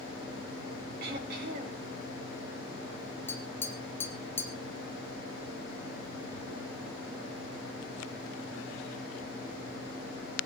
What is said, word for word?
(no speech)